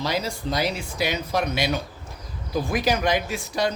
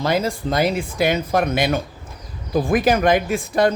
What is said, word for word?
minus nine stands for nano. So we can write this term